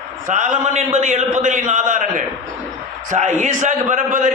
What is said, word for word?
சாலமன் என்பது எழுப்புதலின் ஆதாரங்கள். ஈசாக்கு பிறப்பதற்கு